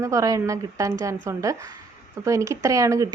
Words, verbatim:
കുറേ എണ്ണം കിട്ടാൻ ചാൻസ് ഉണ്ട്. അപ്പോൾ എനിക്ക് ഇത്രയാണ് കിട്ടിയത്.